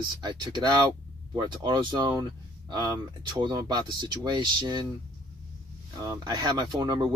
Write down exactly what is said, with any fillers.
I took it out, brought it to AutoZone, um, told them about the situation. Um, I had my phone number with